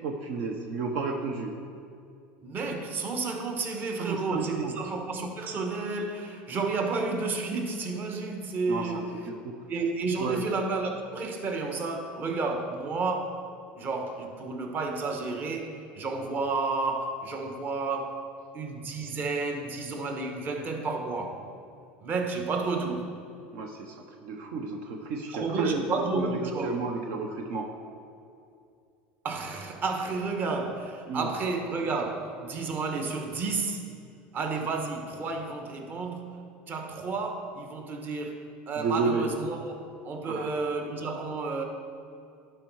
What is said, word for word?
Oh punaise, ils lui ont pas répondu. Mec, cent cinquante C V, frérot, c'est des informations personnelles. Genre, il n'y a pas eu de suite, t'imagines? Non, c'est un truc de fou. Et, et j'en ai Ouais. fait la, la, la propre expérience. Hein. Regarde, moi, genre, pour ne pas exagérer, j'envoie, j'envoie une dizaine, disons, allez, une vingtaine par mois. Mec, j'ai pas de retour. Ouais, c'est c'est un truc de fou. Les entreprises Trop cherchent bien, j'ai pas de retour. actuellement avec le recrutement. Après, regarde. Hmm. Après, regarde. Disons, allez, sur dix, allez, vas-y, trois, ils vont te répondre. Tu as trois, ils vont te dire, euh, Désolé. malheureusement, on peut, Ouais. euh, nous avons, euh,